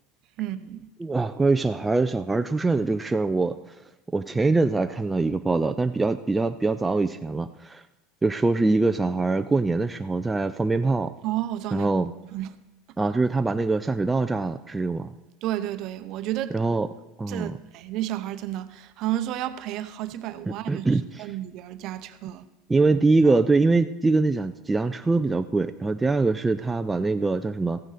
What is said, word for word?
嗯啊，关于小孩儿小孩儿出事儿的这个事儿，我我前一阵子还看到一个报道，但是比较比较比较早以前了，就说是一个小孩儿过年的时候在放鞭炮，哦，我知道你要然后说了。啊，就是他把那个下水道炸了，是这个吗？对对对，我觉得然后这嗯，哎，那小孩儿真的好像说要赔好几百万，就是在里边儿驾车。因为第一个对，因为第一个那辆几辆车比较贵，然后第二个是他把那个叫什么？